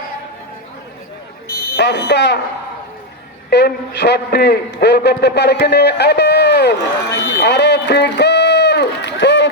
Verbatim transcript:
পাঁচটা এম শটটি গোল করতে পারে কিনা এবং আরো একটি গোল